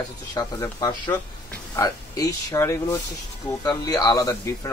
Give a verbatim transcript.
হচ্ছে সাত হাজার পাঁচশো। আর এই শাড়িগুলো হচ্ছে টোটালি আলাদা ডিফারেন্ট